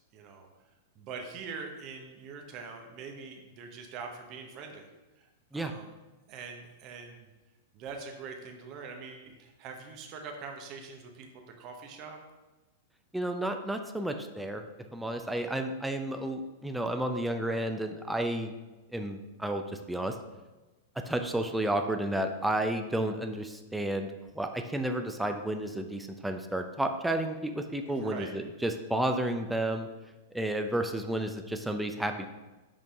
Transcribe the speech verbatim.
you know. But here in your town, maybe they're just out for being friendly. Yeah. Um, and and that's a great thing to learn. I mean, have you struck up conversations with people at the coffee shop? You know, not not so much there, if I'm honest. I I'm I'm a you know, I'm on the younger end, and I am, I will just be honest, a touch socially awkward in that I don't understand what I can never decide when is a decent time to start talk chatting pe with people, when is Right. it just bothering them, eh, versus when is it just somebody's happy